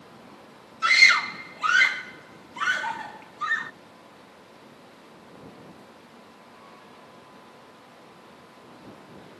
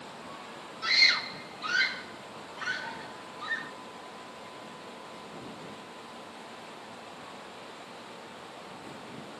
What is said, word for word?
(no speech)